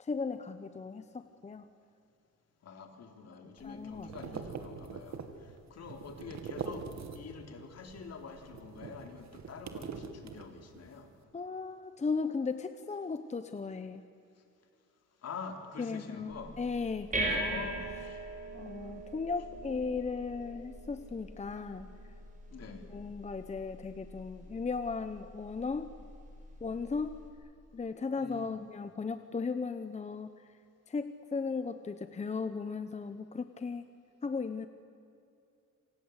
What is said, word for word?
최근에 가기도 했었고요. 아, 그러시구나. 요즘에 경기가 안 좋아서 그런가 봐요. 그럼 어떻게 계속 이 일을 계속 하시려고 하시는 건가요? 아니면 또 다른 거 혹시 준비하고 계시나요? 어, 저는 근데 책 쓰는 것도 좋아해요. 아, 글 쓰시는 거? 네. 어, 통역 일을 했었으니까 네. 뭔가 이제 되게 좀 유명한 원어, 원서를 찾아서 음. 그냥 번역도 해보면서 책 쓰는 것도 이제 배워보면서 뭐 그렇게 하고 있는